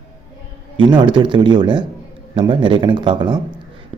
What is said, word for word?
இன்னும் அடுத்தடுத்த வீடியோவில் நம்ம நிறைய கணக்கு பார்க்கலாம்.